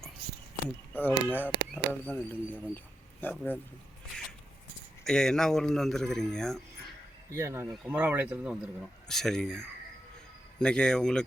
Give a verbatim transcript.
தான் இல்லைங்க கொஞ்சம் அப்படியே. ஐயா என்ன ஊர்லேருந்து வந்துருக்குறீங்க? ஐயா நாங்கள் குமராபாளையத்துலேருந்து வந்திருக்கிறோம். சரிங்க. இன்றைக்கி உங்களுக்கு